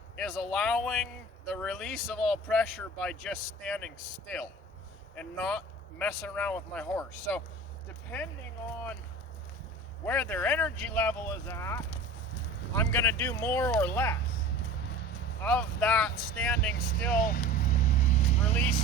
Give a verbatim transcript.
is allowing the release of all pressure by just standing still and not messing around with my horse. So depending on where their energy level is at, I'm going to do more or less of that standing still release